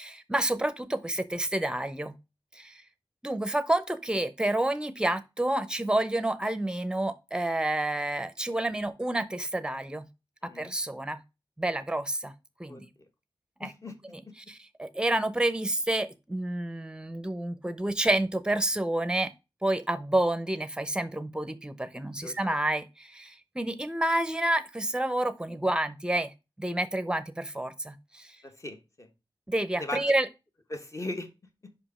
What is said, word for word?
ma soprattutto queste teste d'aglio. Dunque, fa conto che per ogni piatto ci vogliono almeno ehm, ci vuole almeno una testa d'aglio a Mh. persona, bella grossa, quindi Oddio. ecco, quindi e erano previste, mhmm, dunque duecento persone, poi abbondi, ne fai sempre un po' di più perché non si sa Certo. mai. Quindi immagina questo lavoro con i guanti eh, devi mettere i guanti per forza. Eh sì, sì. Devi Dev'anche aprire l sì.